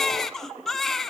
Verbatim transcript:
(no speech)